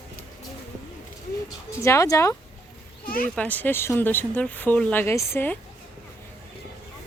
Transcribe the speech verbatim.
যাও যাও, দুই পাশে সুন্দর সুন্দর ফুল লাগাইছে।